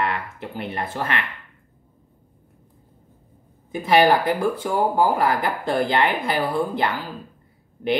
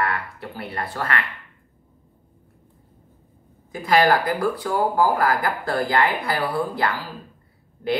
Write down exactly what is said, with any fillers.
là trục này là số hai. Tiếp theo là cái bước số bốn là gấp tờ giấy theo hướng dẫn để